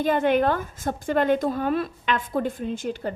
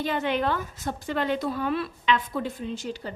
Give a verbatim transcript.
क्या आ जाएगा, सबसे पहले तो हम f को डिफ्रेंशिएट कर